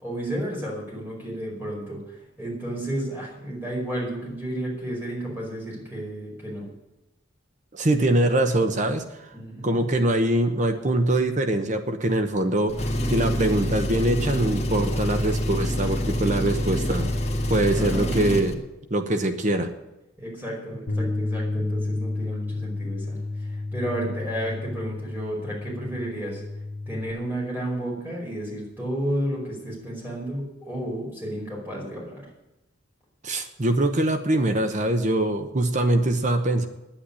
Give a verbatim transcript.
o viceversa, lo que uno quiere de pronto. Entonces, ah, da igual, yo, yo diría que sería incapaz de decir que, que no. Sí, tienes razón, ¿sabes? Ujú. Como que no hay, no hay punto de diferencia porque en el fondo, si la pregunta es bien hecha, no importa la respuesta, porque pues la respuesta puede ser lo Totalmente. que, lo que se quiera. Exacto, exacto, exacto. Entonces no tiene mucho sentido esa. Pero a ver, te, a ver, te pregunto yo otra, ¿qué preferirías? ¿Tener una gran boca y decir todo lo que estés pensando o ser incapaz de hablar? Yo creo que la primera, ¿sabes? Yo justamente estaba pensando.